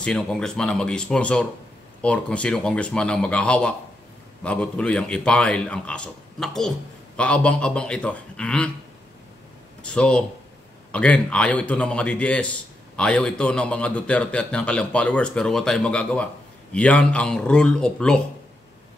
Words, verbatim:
Sinong congressman ang mag-sponsor or kung sinong congressman ang maghahawak bago tuloy ang i-file ang kaso. Naku, kaabang-abang ito. Mm-hmm. So, again, ayaw ito ng mga D D S. Ayaw ito ng mga Duterte at ng kanilang followers, pero wala tayong magagawa. Yan ang rule of law.